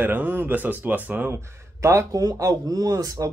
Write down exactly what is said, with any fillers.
esperando essa situação, tá com algumas